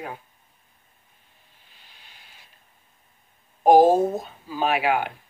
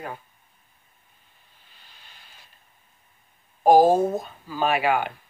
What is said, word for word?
No. Oh my God.